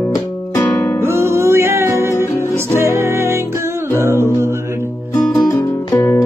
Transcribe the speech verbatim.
Ooh, yes, thank the Lord.